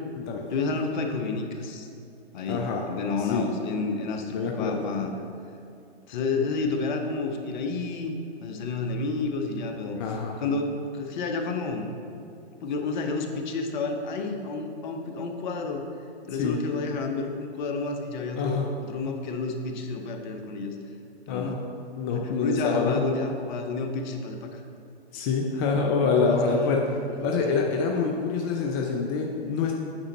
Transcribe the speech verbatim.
Cuéntame. Yo pensaba en los tricogénicas, ahí, de Ajá, sí. Nabonados, en, en Astro, Estoy de pa, acuerdo. pa. Entonces necesito que era como ir ahí, hacer salir los enemigos y ya, pero Ajá. cuando, es que ya, ya cuando, porque uno sabía que los pichis estaban ahí, a un, a un, a un cuadro, pero solo que lo Sí. dejaban ver un cuadro más y ya había otro, otro Ajá. map que eran los pichis y no podía pelear con ellos. Pero no, Ajá. No, no uno se ya, ojalá algún día, ojalá algún día un pichis pase para acá. Sí, ojalá, Ojalá ojalá sea. poder. Parce, era, era muy curiosa la sensación de no, es-